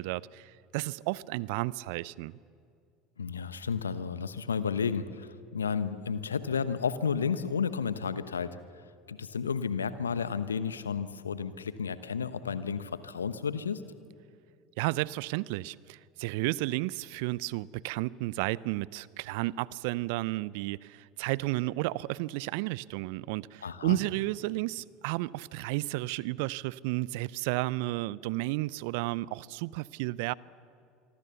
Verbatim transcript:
Das ist oft ein Warnzeichen. Ja, stimmt. Also lass mich mal überlegen. Ja, im, im Chat werden oft nur Links ohne Kommentar geteilt. Gibt es denn irgendwie Merkmale, an denen ich schon vor dem Klicken erkenne, ob ein Link vertrauenswürdig ist? Ja, selbstverständlich. Seriöse Links führen zu bekannten Seiten mit klaren Absendern wie Zeitungen oder auch öffentliche Einrichtungen. Und Aha. unseriöse Links haben oft reißerische Überschriften, seltsame Domains oder auch super viel Werbung.